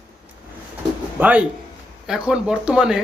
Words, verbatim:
ভাই এখন বর্তমানে